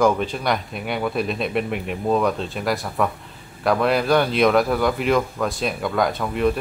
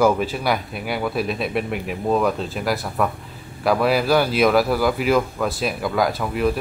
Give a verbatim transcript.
cầu về chiếc này thì anh em có thể liên hệ bên mình để mua và thử trên tay sản phẩm. Cảm ơn em rất là nhiều đã theo dõi video và xin hẹn gặp lại trong video tiếp theo.